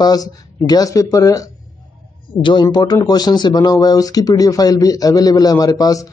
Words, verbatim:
पास gas paper जो important question से बना हुआ है उसकी पीडीएफ फाइल भी अवेलेबल है हमारे पास।